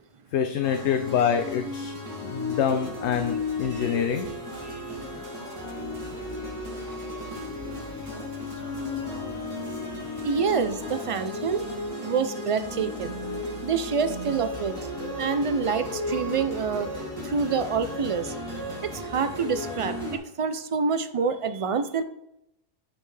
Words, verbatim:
fascinated by its dumb and engineering. Yes, the Phantom was breathtaking. The sheer skill of it and the light streaming uh, through the oculus. It's hard to describe. It felt so much more advanced than